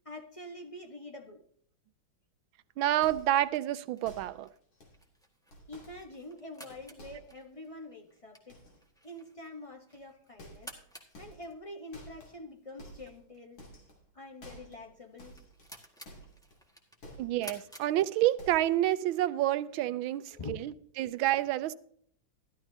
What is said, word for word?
actually be readable. Now that is a superpower. Imagine a world where everyone wakes up with instant mastery of kindness and every interaction becomes gentle and relaxable. Yes, honestly, kindness is a world changing skill disguised as a